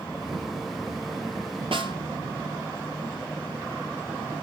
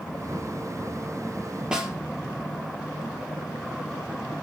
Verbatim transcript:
(no speech)